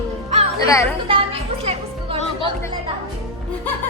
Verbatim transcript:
Dahil? Dami. Pusle-pusle ko.